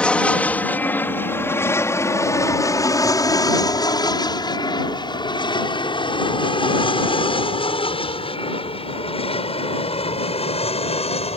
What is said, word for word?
(no speech)